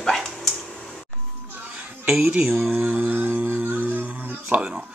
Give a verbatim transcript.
Bye. Adrian. Slaveno.